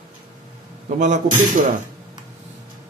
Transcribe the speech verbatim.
Toma la cupítora.